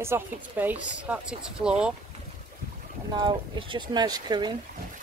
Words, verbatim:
It's off its base, that's its floor, and now it's just measuring